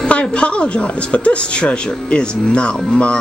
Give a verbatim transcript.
I apologize, but this treasure is now mine.